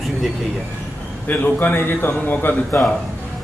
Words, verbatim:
ਦੇਖੀ ਹੈ ਤੇ ਲੋਕਾਂ ਨੇ ਜੇ ਤੁਹਾਨੂੰ ਮੌਕਾ ਦਿੱਤਾ